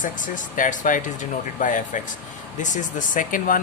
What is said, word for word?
x-axis, that's why it is denoted by f(x). This is the second one.